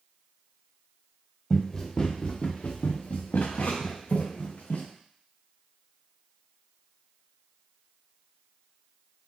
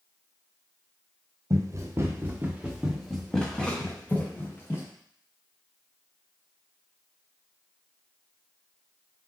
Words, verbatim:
(no speech)